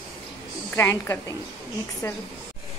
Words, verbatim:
grind कर देंगे mixer